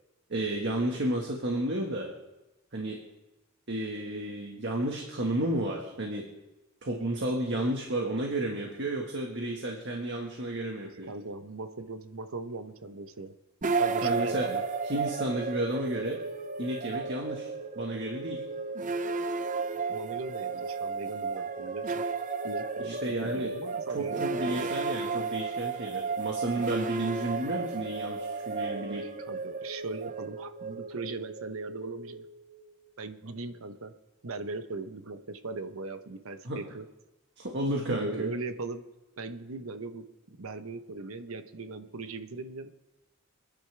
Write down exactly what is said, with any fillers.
Ee, yanlışı masa tanımlıyor da hani ee, yanlış tanımı mı var? Hani toplumsal bir yanlış var ona göre mi yapıyor yoksa bireysel kendi yanlışına göre mi yapıyor? Kanka masacı, masalı yanlış anlıyorsun. Hani mesela Hindistan'daki bir adama göre inek yemek yanlış. Bana göre değil. Bana göre de yanlış. Ben veganım. İşte yani çok çok bireysel yani çok değişken şeyler. Masanın ben bilincini bilmiyorum ki neyi yanlış düşündüğünü bileyim. Kanka şöyle yapalım. Bu proje ben seninle yardım alamayacağım. Ben gideyim kanka. Berbere sorayım. Bir arkadaş var ya o bayağı bir tanesi yakın. Olur kanka. Öyle yapalım. Ben gideyim kanka bu berbere sorayım ya. Diğer türlü ben projeyi bitiremeyeceğim.